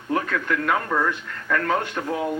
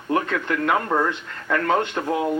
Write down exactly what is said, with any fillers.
look at the numbers, and most of all,